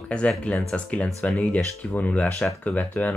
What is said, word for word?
ezerkilencszázkilencvennégyes kivonulását követően